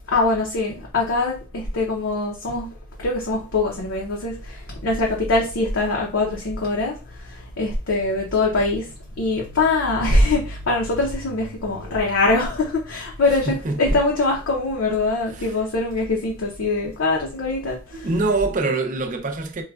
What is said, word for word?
Ah, bueno, sí. Acá, este, como somos, creo que somos pocos en el país, entonces nuestra capital sí está a cuatro o cinco horas este, de todo el país. Y pa, para nosotros es un viaje como re largo, pero ya está mucho más común, ¿verdad? Tipo hacer un viajecito así de cuatro o cinco horitas. No, pero lo que pasa es que